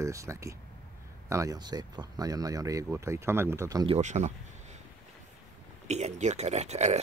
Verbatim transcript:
ősz neki. De nagyon szép fa, nagyon-nagyon régóta itt van. Megmutatom gyorsan a ilyen gyökeret.